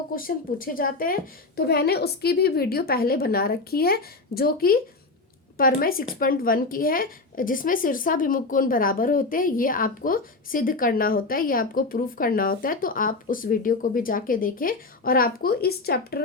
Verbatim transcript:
Question पूछे जाते हैं, तो मैंने उसकी भी वीडियो पहले बना रखी है जो कि प्रमेय सिक्स पॉइंट वन की है, जिसमें शीर्षाभिमुख कोण बराबर होते हैं। ये आपको सिद्ध करना होता है, ये आपको प्रूफ करना होता है। तो आप उस वीडियो को भी जाके देखें और आपको इस चैप्टर